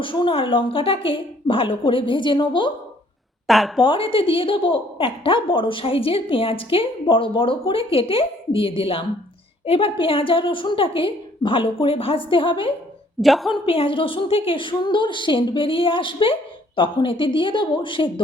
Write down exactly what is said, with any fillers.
রসুন আর লঙ্কাটাকে ভালো করে ভেজে নেব। তারপর এতে দিয়ে দেবো একটা বড় সাইজের পেঁয়াজকে বড় বড় করে কেটে দিয়ে দিলাম। এবার পেঁয়াজ আর রসুনটাকে ভালো করে ভাজতে হবে। যখন পেঁয়াজ রসুন থেকে সুন্দর সেন্ট বেরিয়ে আসবে তখন এতে দিয়ে দেবো সেদ্ধ